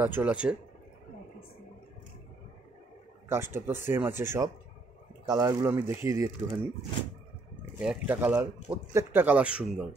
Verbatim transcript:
আঁচল আছে, কাজটা তো সেম আছে সব। কালারগুলো আমি দেখিয়ে দিই একটুখানি। একটা কালার, প্রত্যেকটা কালার সুন্দর।